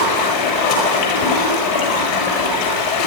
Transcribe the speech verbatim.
(no speech)